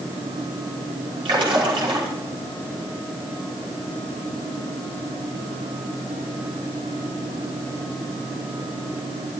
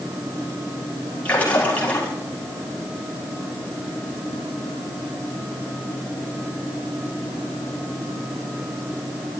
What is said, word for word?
(no speech)